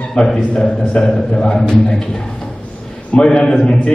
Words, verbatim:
Nagy tisztelettel, szeretettel várunk mindenkit. Mai rendezvény